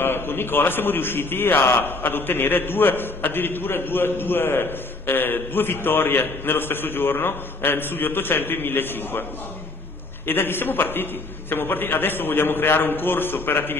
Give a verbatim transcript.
Con Nicola siamo riusciti a, ad ottenere due, addirittura due, due, eh, due vittorie nello stesso giorno eh, sugli ottocento e i millecinquecento. E da lì siamo partiti. siamo partiti. Adesso vogliamo creare un corso per attività